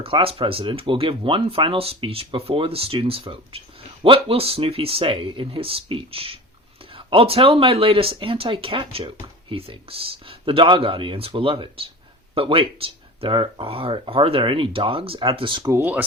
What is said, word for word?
Our class president will give one final speech before the students vote. What will Snoopy say in his speech? I'll tell my latest anti-cat joke, he thinks. The dog audience will love it. But wait, there are, are there any dogs at the school?